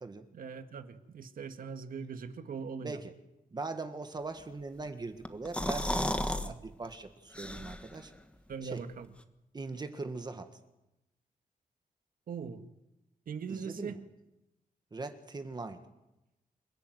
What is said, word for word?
Tabii canım. Eee, tabii. İster istemez gı gıcıklık o oluyor. Peki. Madem o savaş filmlerinden girdik olaya, ben bir başyapıt söyleyeyim arkadaş. Söyle şey, bakalım. İnce Kırmızı Hat. Oo. İngilizcesi? Red Thin Line.